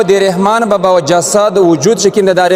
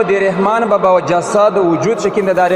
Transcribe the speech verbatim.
د رحمان بابا و جسد وجود شکیم د